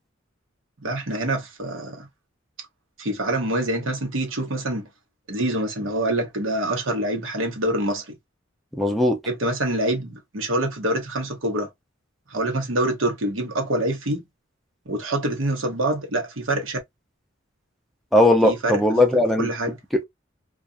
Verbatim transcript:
لا احنا هنا في في في عالم موازي. يعني انت مثلا تيجي تشوف مثلا زيزو مثلا، اللي هو قال لك ده اشهر لعيب حاليا في الدوري المصري. مظبوط. جبت مثلا لعيب، مش هقول لك في الدوريات الخمسه الكبرى، هقول لك مثلا الدوري التركي، وتجيب اقوى لعيب فيه وتحط الاثنين قصاد بعض، لا في فرق شاسع. اه في والله، طب فرق والله في في كل فعلا. حاجه.